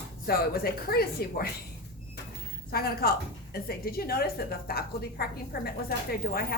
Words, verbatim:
So it was a courtesy warning. So I'm gonna call and say, did you notice that the faculty parking permit was up there? Do I have